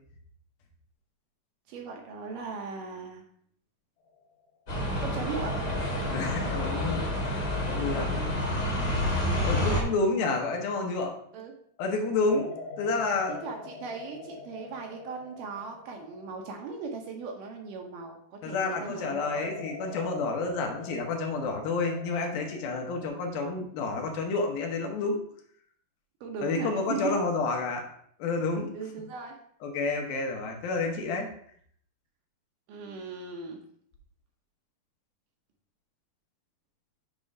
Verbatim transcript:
Chị gọi đó là không chấm nữa. Cũng đúng nhỉ, gọi chó bằng nhuộm. Ừ. Ờ thì cũng đúng. Thực ra là thì thoảng chị thấy chị thấy vài cái con chó cảnh màu trắng người ta sẽ nhuộm nó là nhiều màu. Có thực ra là câu trả lời ấy, thì con chó màu đỏ đơn giản cũng chỉ là con chó màu đỏ thôi, nhưng mà em thấy chị trả lời câu chó con chó đỏ là con chó nhuộm thì em thấy nó cũng đúng. Cũng đúng. Bởi vì không có con chó nào màu đỏ cả. Ừ đúng. Ừ đúng rồi. Ok ok rồi, tức là đến chị đấy. Uhm.